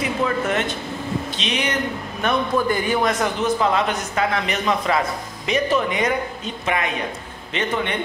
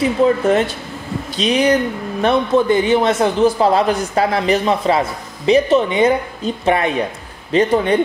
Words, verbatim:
importante que não poderiam essas duas palavras estar na mesma frase: betoneira e praia. Betoneira